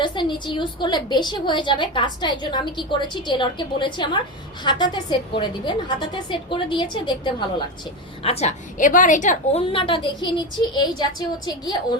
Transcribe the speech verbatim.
ড্রেসের নিচে ইউজ করলে বেশি হয়ে যাবে কাজটা, এই জন্য আমি কি করেছি টেলরকে বলেছি আমার হাতাতে সেট করে দিবেন, হাতাতে সেট করে দিয়েছে, দেখতে ভালো লাগছে। আচ্ছা এবার এটার ওড়নাটা দেখিয়ে নিচ্ছি, এই যাচ্ছে হচ্ছে গিয়ে